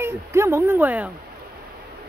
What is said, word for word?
그냥 먹는 거예요.